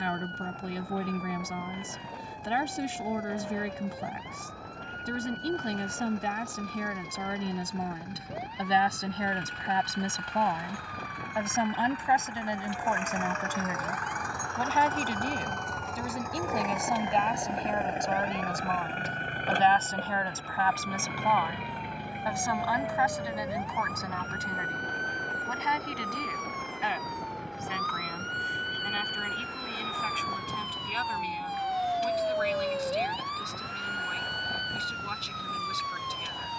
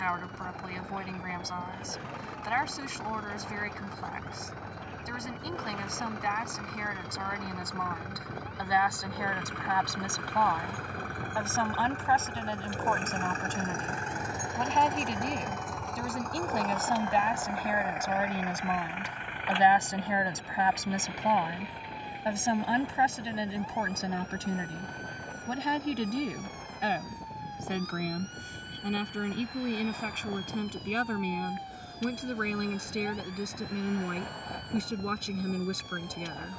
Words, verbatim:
out abruptly, avoiding Graham's eyes, that our social order is very complex. There was an inkling of some vast inheritance already in his mind, a vast inheritance perhaps misapplied, of some unprecedented importance and opportunity. What have you to do? There was an inkling of some vast inheritance already in his mind, a vast inheritance perhaps misapplied, of some unprecedented importance and opportunity. What have you to do? Oh, said Graham, and after an equally ineffectual attempt at the other man, went to the railing and stared at the distant men in white, who stood watching him and whispering together.